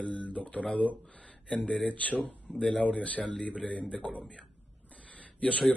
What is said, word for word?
el doctorado en Derecho de la Universidad Libre de Colombia. Yo soy